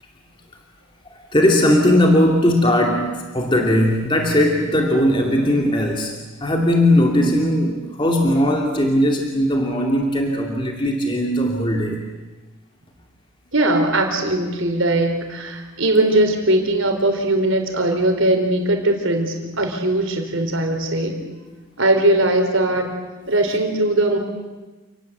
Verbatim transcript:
There is something about the start of the day that sets the tone everything else. I have been noticing how small changes in the morning can completely change the whole day. Yeah, absolutely. Like, even just waking up a few minutes earlier can make a difference, a huge difference, I would say. I realized that rushing through the